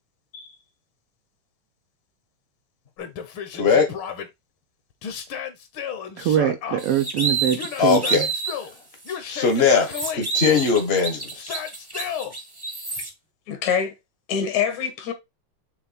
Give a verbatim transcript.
A division Correct. Private to stand still and correct. The earth and the vegetation. Okay. So now, continue, Evangelist. Stand still. Okay. In every place.